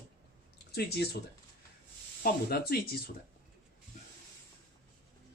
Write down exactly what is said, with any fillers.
最基础的，画牡丹最基础的。